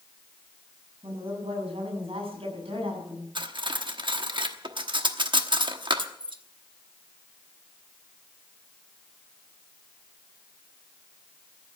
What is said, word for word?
When the little boy was rubbing his eyes to get the dirt out of them.